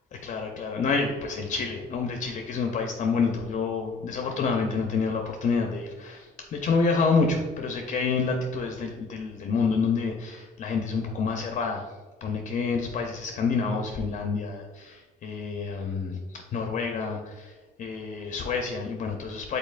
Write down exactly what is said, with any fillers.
Eh, Claro, claro. No, y pues en Chile, no, hombre, Chile que es un país tan bonito. Yo desafortunadamente no he tenido la oportunidad de ir. De hecho, no he viajado mucho, pero sé que hay latitudes del, del- del mundo en donde la gente es un poco más cerrada. Pone que en los países escandinavos, Finlandia, eh, um, Noruega, eh, Suecia y bueno, todos esos países